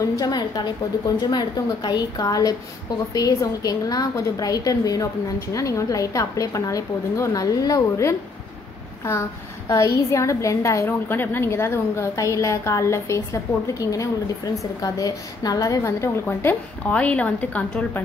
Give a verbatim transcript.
கொஞ்சமாக எடுத்தாலே போதும். கொஞ்சமாக எடுத்து உங்கள் கை கால் உங்கள் ஃபேஸ் உங்களுக்கு எங்கெல்லாம் கொஞ்சம் பிரைட்டன் வேணும் அப்படின்னு நினச்சிங்கன்னா நீங்கள் வந்து லைட்டாக அப்ளை பண்ணாலே போதுங்க. ஒரு நல்ல ஒரு ஈஸியான பிளெண்ட் ஆயிரும். உங்களுக்கு வந்து எப்படின்னா நீங்கள் ஏதாவது உங்கள் கையில் காலில் ஃபேஸில் போட்டிருக்கீங்கன்னே உங்களுக்கு டிஃப்ரென்ஸ் இருக்காது. நல்லாவே வந்துட்டு உங்களுக்கு வந்துட்டு ஆயிலை வந்துட்டு கண்ட்ரோல் பண்ணி